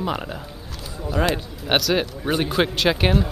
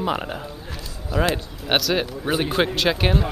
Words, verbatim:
monitor. Alright, that's it. Really quick check-in.